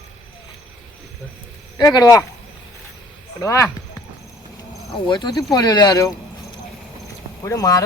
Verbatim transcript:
એ કડવા કડવા ઓછોથી પડ્યો લે રહ્યો કોઈ મારો